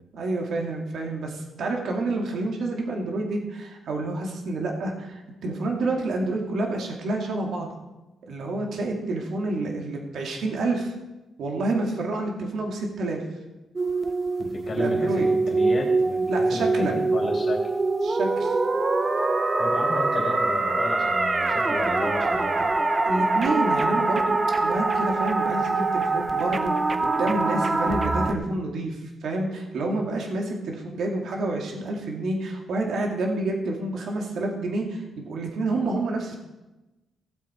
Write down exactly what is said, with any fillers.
أيوه فاهم، فاهم، بس أنت عارف كمان اللي مخلّيني مش عايز أجيب أندرويد إيه، أو اللي هو حاسس إن لأ، التليفونات دلوقتي الأندرويد كلّها بقى شكلها شبه بعضه، اللي هو تلاقي التليفون ال اللي بعشرين ألف والله ما تفرّقه عن التليفون أبو ستة آلاف. بتتكلم من حيث بيعملوا إيه؟ الإمكانيات، من لأ حيث شكلًا، الإمكانيات والّا الشكل؟ الشكل. طب يا عم وأنت جايب موبايل عشان شكله جميل مش عاجبك؟ الاتنين، يعني أنا برضه واحد كده فاهم عايز يجيب تليفون برضه قدّام الناس يبان إن ده تليفون نضيف، فاهم؟ اللي هو ما بقاش ماسك تليفون جايبه بحاجة وعشرين ألف جنيه، واحد قاعد جنبي جايب تليفون بخمس آلاف جنيه، يبقوا الاتنين هم، هم نفس